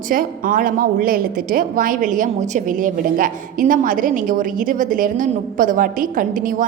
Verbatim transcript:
மூச்சை ஆழமாக உள்ளே இழுத்துட்டு வாய் வெளியே மூச்சை வெளியே விடுங்க. இந்த மாதிரி நீங்கள் ஒரு இருபதுலேருந்து முப்பது வாட்டி கண்டினியூவாக